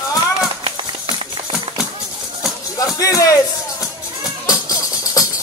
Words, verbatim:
¡Martínez!